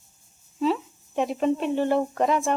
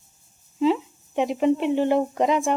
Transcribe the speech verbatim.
हं? तरी पण पिल्लू लवकर आज